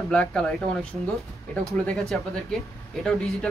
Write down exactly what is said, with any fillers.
Black colour, এটা অনেক সুন্দর। এটাও খুলে দেখাচ্ছি আপনাদেরকে, এটাও ডিজিটাল